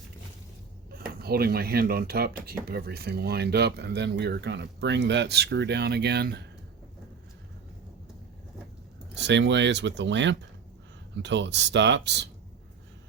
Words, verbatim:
I'm holding my hand on top to keep everything lined up, and then we are going to bring that screw down again. Same way as with the lamp until it stops.